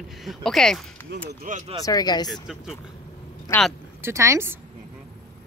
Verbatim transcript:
Okay. No, no, dva, dva. Sorry, guys. Okay, tuk, tuk. Ah, two times?